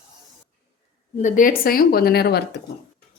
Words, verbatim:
இந்த டேட்ஸையும் கொஞ்ச நேரம் வறுத்துக்கணும்.